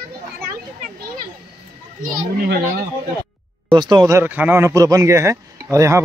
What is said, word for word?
दोस्तों उधर खाना वाना पूरा बन गया है और यहाँ